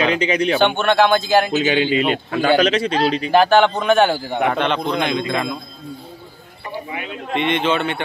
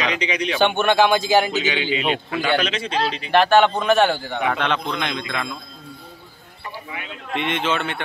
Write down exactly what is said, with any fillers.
Guarantee काय दिली? संपूर्ण कामाची गॅरंटी दिली. दाताला कशी होती जोडी? दाताला पूर्ण झाले होते. दाताला पूर्ण आहे मित्रांनो ती जोड मित्र.